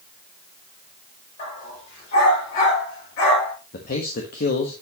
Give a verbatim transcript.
The pace that kills